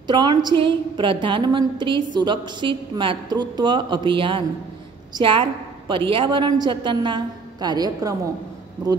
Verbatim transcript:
ત્રણ છે પ્રધાનમંત્રી સુરક્ષિત માતૃત્વ અભિયાન. ચાર પર્યાવરણ જતનના કાર્યક્રમો.